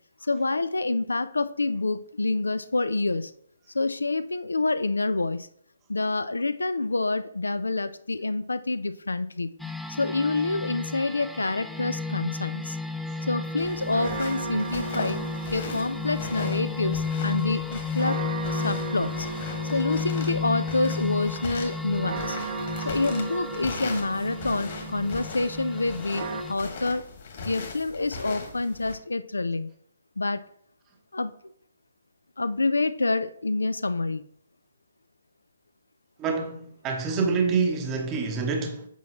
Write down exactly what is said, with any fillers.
So while the impact of the book lingers for years, so shaping your inner voice, the written word develops the empathy differently. So you live inside a character's concerns. So films often simplify a complex narratives and the plot subplots. So losing the author's original nuance. So a book is a marathon conversation with the author. A film is often just a thrilling, but ab- abbreviated in a summary. But accessibility is the key, isn't it?